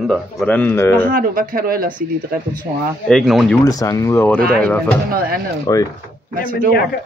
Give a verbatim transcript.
Hvordan, øh... hvad har du? Hvad kan du ellers i dit repertoire? Ikke nogen julesange ud over Nej, det der i hvert fald. Nej, noget andet. Oj. Matador.